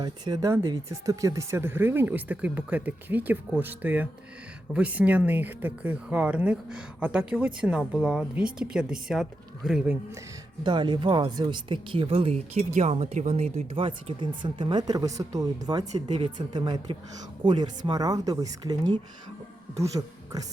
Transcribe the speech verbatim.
Да, дивіться, сто п'ятдесят гривень, ось такий букетик квітів коштує, весняних таких гарних, а так його ціна була двісті п'ятдесят гривень. Далі вази ось такі великі, в діаметрі вони йдуть двадцять один сантиметр, висотою двадцять дев'ять сантиметрів, колір смарагдовий, скляні, дуже красиві.